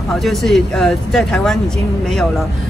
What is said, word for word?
好，就是呃，在台湾已经没有了。